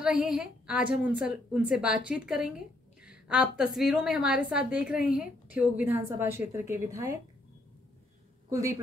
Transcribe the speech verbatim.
रहे हैं, आज हम उनसे उनसे बातचीत करेंगे। आप तस्वीरों में हमारे साथ देख रहे हैं ठियोग विधानसभा क्षेत्र के विधायक कुलदीप